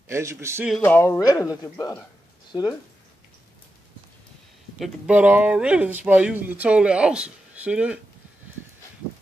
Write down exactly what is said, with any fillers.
As you can see, it's already looking better. See that? Looking better already. That's by using the Totally Awesome. See that?